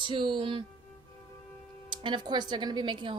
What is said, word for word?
to, and of course they're going to be making a